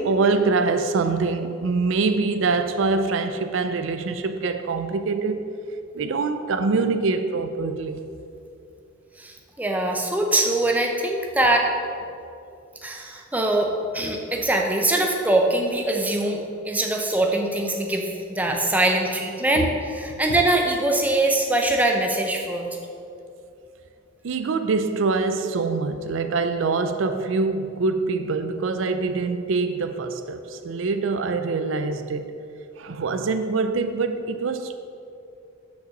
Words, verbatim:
all grasp something. Maybe that's why friendship and relationship get complicated. We don't communicate properly. Yeah, so true. And I think that Uh, exactly. Instead of talking, we assume. Instead of sorting things, we give the silent treatment. And then our ego says, why should I message first? Ego destroys so much. Like, I lost a few good people because I didn't take the first steps. Later I realized it wasn't worth it, but it was